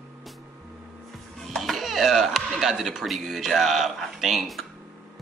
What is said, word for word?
Yeah, I think I did a pretty good job. I think.